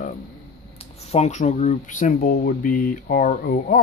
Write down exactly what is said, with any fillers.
uh, functional group symbol would be R O R.